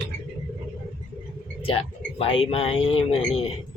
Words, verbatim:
จะไปไหมเมื่อนี้